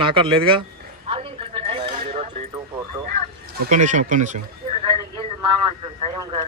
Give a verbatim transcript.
అక్కడ లేదుగా. ఒక్క నిమిషం ఒక్క నిమిషం